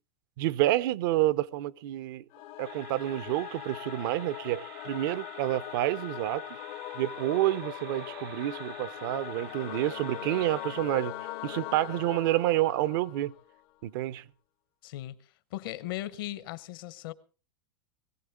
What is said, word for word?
Diverge do da forma que é contado no jogo, que eu prefiro mais, né, que é primeiro ela faz os atos, depois você vai descobrir sobre o passado, vai entender sobre quem é a personagem. Isso impacta de uma maneira maior, ao meu ver, entende? Sim. Porque meio que a sensação